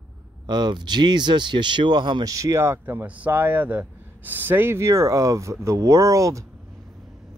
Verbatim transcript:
of Jesus, Yeshua HaMashiach, the Messiah, the Savior of the world.